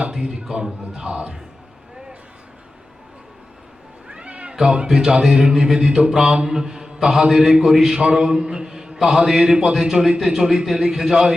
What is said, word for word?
জাতির কর্ণধার। কাব্যে যাদের নিবেদিত প্রাণ, তাহাদের করি স্মরণ, তাহাদের পথে চলিতে চলিতে লিখে যায়